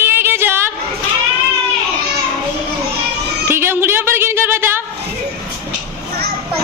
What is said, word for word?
ये जवाब ठीक है, उंगलियों पर गिनकर बताओ।